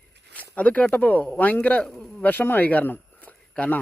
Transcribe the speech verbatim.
അത് കേട്ടപ്പോൾ ഭയങ്കര വിഷമമായി. കാരണം കാരണം